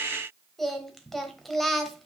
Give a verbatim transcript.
Sinterklaas